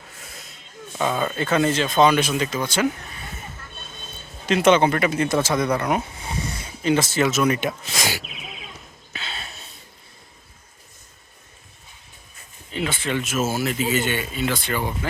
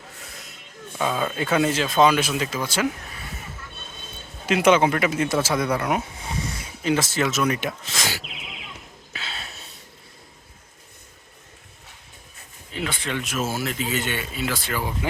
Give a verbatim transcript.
আর এখানে যে ফাউন্ডেশন দেখতে পাচ্ছেন, তিনতলা কমপ্লিট, আমি তিনতলা ছাদে দাঁড়ানো, ইন্ডাস্ট্রিয়াল জোন এটা। ইন্ডাস্ট্রিয়াল জোন, এদিকে যে ইন্ডাস্ট্রির অভাব নেই।